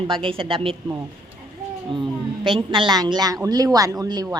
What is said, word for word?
Bagay sa damit mo. Mm, pink na lang, lang. Only one, only one.